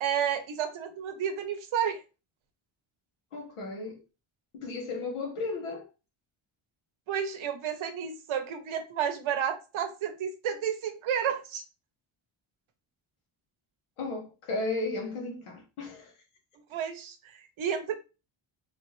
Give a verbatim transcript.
uh, exatamente no meu dia de aniversário. Ok. Podia ser uma boa prenda. Pois, eu pensei nisso, só que o bilhete mais barato está a cento e setenta e cinco euros. Ok, é um bocadinho caro. Pois, e entre